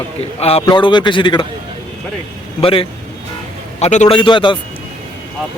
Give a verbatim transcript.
Okay. Plot वगैरे कशी तिकडं? बरे बरे. आता तोडा किती आहे आता?